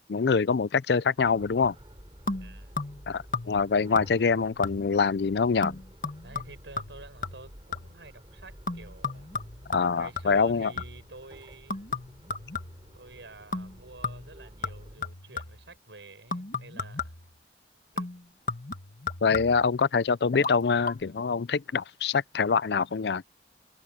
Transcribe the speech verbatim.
Mỗi người có mỗi cách chơi khác nhau mà, đúng không? À, ngoài vậy ngoài chơi game ông còn làm gì nữa không nhở? Đấy thì tôi, tôi đang nói tôi cũng hay đọc sách kiểu. À, vậy ông tôi tôi à, mua rất là nhiều truyện và sách về nên là. Vậy ông có thể cho tôi biết ông kiểu ông thích đọc sách thể loại nào không nhờ?